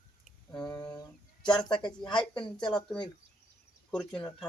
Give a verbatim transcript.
अं, चार चाकाची आहे पण चला तुम्ही फॉर्च्युनर ठरवा.